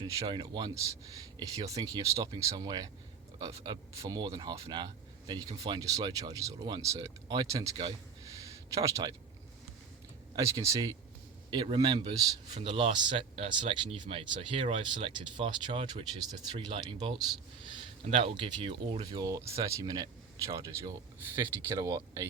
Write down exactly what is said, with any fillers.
shown at once. If you're thinking of stopping somewhere of, of, for more than half an hour, then you can find your slow charges all at once. So I tend to go charge type. As you can see, it remembers from the last set, uh, selection you've made. So here I've selected fast charge, which is the three lightning bolts, and that will give you all of your thirty minute charges, your fifty kilowatt A